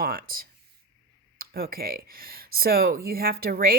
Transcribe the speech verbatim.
want. Okay, so you have to raise